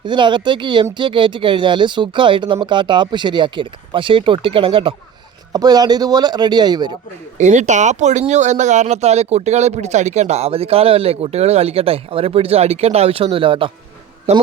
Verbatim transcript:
ഇതിനകത്തേക്ക് M T കയറ്റി കഴിഞ്ഞാൽ സുഖമായിട്ട് നമുക്ക് ആ ടാപ്പ് ശരിയാക്കിയെടുക്കാം. പക്ഷേ ഇട്ട് ഒട്ടിക്കണം കേട്ടോ. അപ്പോൾ ഇതാണ്ട് ഇതുപോലെ റെഡിയായി വരും. ഇനി ടാപ്പ് ഒടിഞ്ഞു എന്ന കാരണത്താൽ കുട്ടികളെ പിടിച്ച് അടിക്കേണ്ട. അവധിക്കാലമല്ലേ, കുട്ടികൾ കളിക്കട്ടെ, അവരെ പിടിച്ച് അടിക്കേണ്ട ആവശ്യമൊന്നുമില്ല കേട്ടോ.